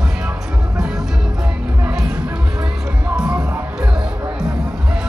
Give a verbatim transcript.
(no speech)